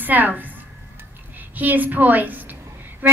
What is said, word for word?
selves. He is poised,